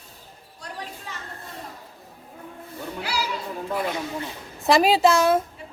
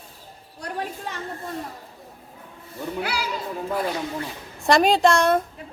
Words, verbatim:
ஒரு மணிக்குள்ள அங்க போணும். ஒரு மணிக்கு ரெண்டாவது இடம் போணும். சமீதா